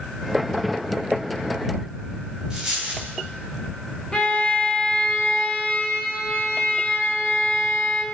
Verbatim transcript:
(no speech)